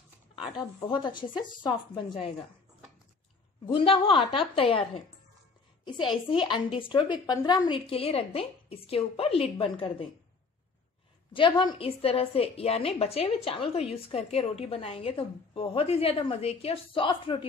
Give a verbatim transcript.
आटा बहुत अच्छे से सॉफ्ट बन जाएगा। गूंदा हुआ आटा अब तैयार है। इसे ऐसे ही अनडिस्टर्ब्ड एक पंद्रह मिनट के लिए रख दें। इसके ऊपर लिड बंद कर दें। जब हम इस तरह से यानी बचे हुए चावल को यूज करके रोटी बनाएंगे तो बहुत ही ज्यादा मजे की और सॉफ्ट रोटी